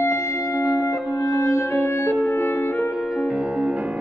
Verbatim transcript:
(no speech)